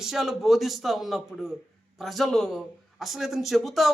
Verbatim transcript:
విషయాలు బోధిస్తూ ఉన్నప్పుడు ప్రజలు అసలు ఇతను చెబుతా